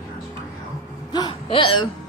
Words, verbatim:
Uh-oh.